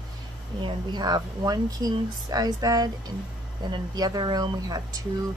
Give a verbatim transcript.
And we have one king size bed, and then in the other room we have two